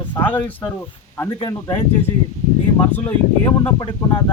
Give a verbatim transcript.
సాగరిస్తారు. అందుకని నువ్వు దయచేసి నీ మనసులో ఇంకేమున్నప్పటికీ కూడా